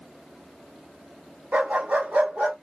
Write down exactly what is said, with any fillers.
(no speech)